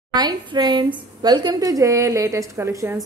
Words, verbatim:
Hi friends, welcome to J A Latest Collections.